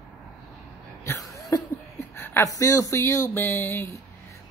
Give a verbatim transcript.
I feel for you, man.